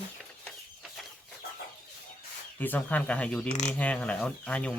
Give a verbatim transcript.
ที่สำคัญก็ให้อยู่ดีมีแห้งอะไรเอาอายุ